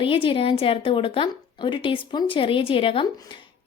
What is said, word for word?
ചെറിയ ജീരകം ചേർത്ത് കൊടുക്കാം. ഒരു ടീസ്പൂൺ ചെറിയ ജീരകം,